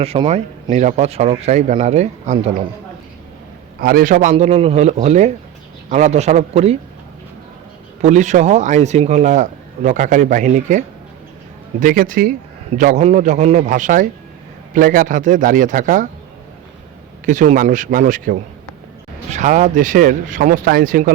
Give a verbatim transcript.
সময় নিরাপদ সড়ক চাই ব্যানারে আন্দোলন। আর এসব আন্দোলন হলে আমরা দোষারোপ করি পুলিশ সহ আইন শৃঙ্খলা রক্ষাকারী বাহিনীকে। দেখেছি জঘন্য জঘন্য ভাষায় প্ল্যাকার্ড হাতে দাঁড়িয়ে থাকা কিছু মানুষ মানুষকেও। সারা দেশের সমস্ত আইন শৃঙ্খলা